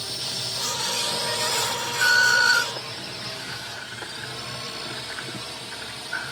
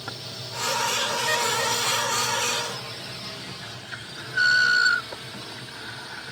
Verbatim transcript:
(no speech)